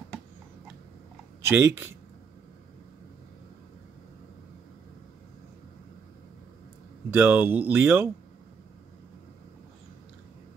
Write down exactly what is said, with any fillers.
Jake Del Leo,